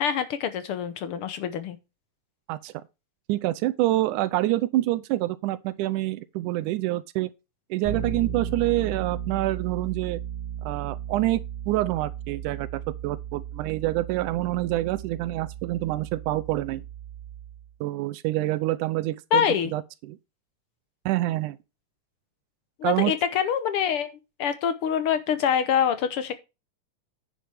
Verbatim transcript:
হ্যাঁ, হ্যাঁ, ঠিক আছে, চলুন, চলুন, অসুবিধা নেই। আচ্ছা, ঠিক আছে। তো আ গাড়ি যতক্ষণ চলছে ততক্ষণ আপনাকে আমি একটু বলে দেই যে হচ্ছে এই জায়গাটা কিন্তু আসলে আ আপনার ধরুন যে আ অনেক পুরানো আরকি এই জায়গাটা, সত্যি কথা বলতে। মানে এই জায়গাটায় এমন অনেক জায়গা আছে যেখানে আজ পর্যন্ত মানুষের পাও পড়ে নাই। তো সেই জায়গাগুলোতে আমরা যে এক্সপ্লোর তাই? করতে যাচ্ছি, হ্যাঁ, হ্যাঁ, হ্যাঁ। না কারণ তো হচ্ছে এটা কেন? মানে এত পুরনো একটা জায়গা অথচ